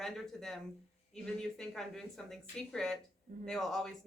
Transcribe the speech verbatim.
surrender to them. Even you think I'm doing something secret, mm-hmm. they will always